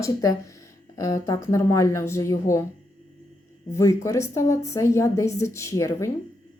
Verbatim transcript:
Бачите, так нормально вже його використала. Це я десь за червень.